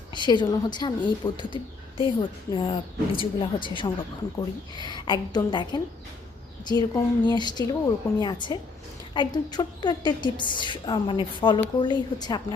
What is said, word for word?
সেই জন্য হচ্ছে আমি এই পদ্ধতিতে লিচুগুলো হচ্ছে সংরক্ষণ করি। একদম দেখেন যেরকম নিয়ে আসছিল ওরকমই আছে। একদম ছোট্ট একটা টিপস মানে ফলো করলেই হচ্ছে আপনার